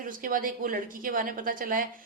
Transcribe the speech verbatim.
फिर उसके बाद एक वो लड़की के बारे में पता चला है